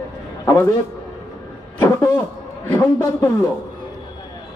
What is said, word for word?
আমাদের ছোট সন্তান তুল্য